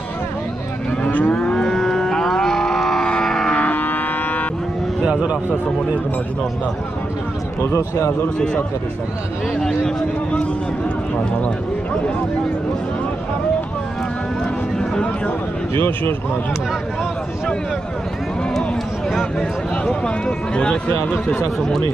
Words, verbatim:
سه هزار و هفتصد تومانی بناجونام نه بازار سه هزار و سیصد کردستم ماما یوش یوش بناجونام بازار سه هزار و سیصد تومانی